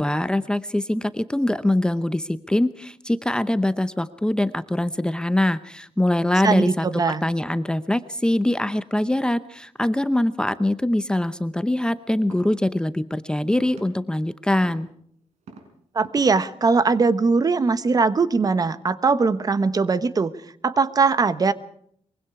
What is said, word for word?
Bahwa refleksi singkat itu nggak mengganggu disiplin jika ada batas waktu dan aturan sederhana. Mulailah Bisa dari satu dicoba. pertanyaan refleksi di akhir pelajaran agar manfaatnya itu bisa langsung terlihat dan guru jadi lebih percaya diri untuk melanjutkan. Tapi ya, kalau ada guru yang masih ragu gimana? Atau belum pernah mencoba gitu? Apakah ada?